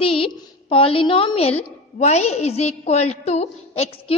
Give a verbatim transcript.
the polynomial y is equal to x cube